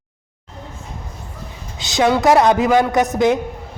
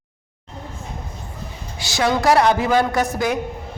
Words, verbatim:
शंकर अभिमान कसबे